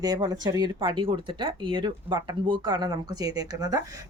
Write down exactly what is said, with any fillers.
ഇതേപോലെ ചെറിയൊരു പടി കൊടുത്തിട്ട് ഈ ഒരു ബട്ടൺ വർക്കാണ് നമുക്ക് ചെയ്തേക്കുന്നത്.